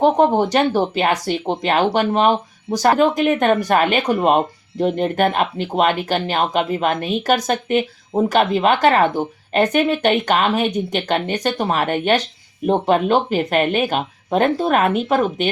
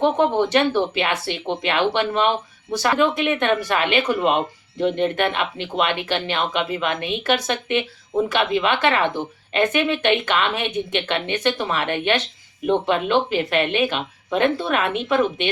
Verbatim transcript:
को भोजन दो, प्यासे को प्याऊ बनवाओ, मुसाफिरों के लिए धर्मशाले खुलवाओ। जो निर्धन अपनी कुंवारी कन्याओं का विवाह नहीं कर सकते उनका विवाह करा दो। ऐसे में कई काम हैं जिनके करने से तुम्हारा यश लोक परलोक में फैलेगा। परंतु रानी पर उपदेश